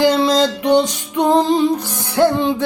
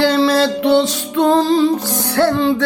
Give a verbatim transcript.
Deme dostum sen de